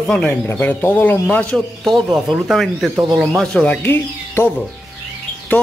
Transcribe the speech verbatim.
Son hembras, pero todos los machos, todos, absolutamente todos los machos de aquí, todos.